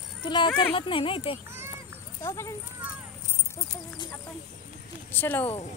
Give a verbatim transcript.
तुला करमत नाही ना इथे. चलो